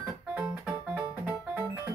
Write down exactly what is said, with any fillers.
(no speech)